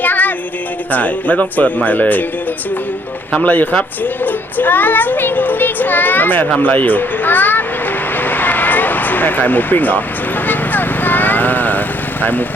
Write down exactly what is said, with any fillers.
ใช่ไม่ต้องเปิดใหม่เลยทำอะไรอยู่ครับอ๋อแล้วปิ้งปิ้งครับแล้วแม่ทำอะไรอยู่อ๋อแม่ขายหมูปิ้งเหรออ่าขายหมู